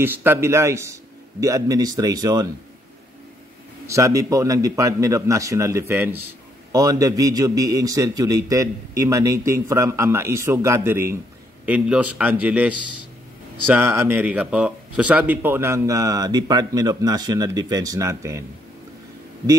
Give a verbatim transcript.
stabilize the administration. Sabi po ng Department of National Defense, on the video being circulated emanating from a Maiso gathering in Los Angeles sa Amerika po. So sabi po ng uh, Department of National Defense natin,